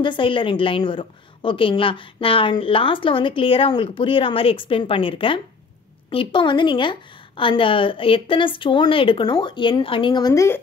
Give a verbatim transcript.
இந்த சைடில் ரெண்டு லைன் வரும். ஓகேங்களா? நான் லாஸ்ட்டில் வந்து கிளியராக உங்களுக்கு புரிகிற மாதிரி எக்ஸ்பிளைன் பண்ணியிருக்கேன். இப்போ வந்து நீங்கள் அந்த எத்தனை ஸ்டோன் எடுக்கணும், என் நீங்கள் வந்து